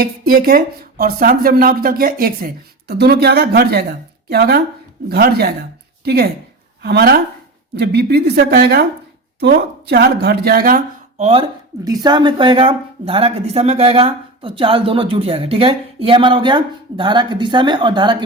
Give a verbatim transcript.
X एक है और सात जब नौ की चल के एक्स है तो दोनों क्या होगा, घट जाएगा। क्या होगा, घट जाएगा। ठीक है, हमारा जब विपरीत दिशा कहेगा तो चाल घट जाएगा और दिशा में कहेगा, धारा की दिशा में कहेगा तो चाल दोनों जुट जाएगा। ठीक है, ये हमारा हो गया धारा की दिशा में और धारा के